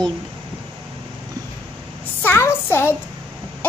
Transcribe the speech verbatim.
Sarah said